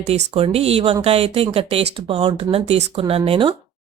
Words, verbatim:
తీసుకోండి. ఈ వంకాయ అయితే ఇంకా టేస్ట్ బాగుంటుందని తీసుకున్నాను నేను.